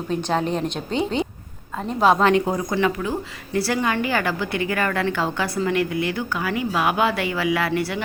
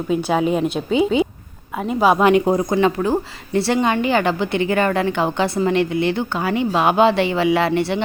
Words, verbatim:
చూపించాలి అని చెప్పి అని బాబాని కోరుకున్నప్పుడు నిజంగా అండి ఆ డబ్బు తిరిగి రావడానికి అవకాశం అనేది లేదు. కానీ బాబా దయ వల్ల నిజంగా